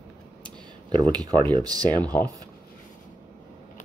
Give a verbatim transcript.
Got a rookie card here of Sam Huff.